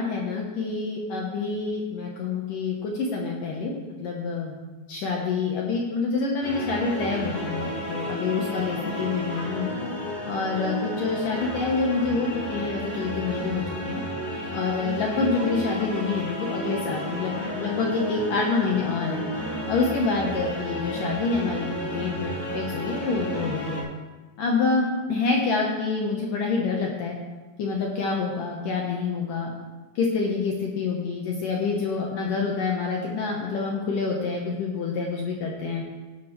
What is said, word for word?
है ना कि अभी मैं कहूँ कि कुछ ही समय पहले मतलब शादी अभी मतलब जैसे होता है ना कि शादी तय होती है, अभी उस वाली स्थिति में मैं हूँ और कुछ शादी तय जो मुझी हो चुकी है वैसे जो दो महीने हो चुके हैं और लगभग जो मेरी शादी होनी है वो अगले साल मतलब लगभग एक एक आठ नौ महीने और हैं और उसके बाद ये जो शादी है हमारी डेट फिक्स हुई है वो वो हो गई। अब है क्या कि मुझे बड़ा ही डर लगता है कि मतलब क्या होगा, क्या नहीं होगा, किस तरीके की स्थिति होगी। जैसे अभी जो अपना घर होता है हमारा कितना मतलब हम खुले होते हैं, कुछ भी बोलते हैं, कुछ भी करते हैं।